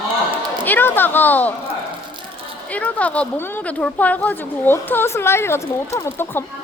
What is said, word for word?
이러다가 이러다가 몸무게 돌파해가지고 워터 슬라이드 같은 거 못하면 어떡함?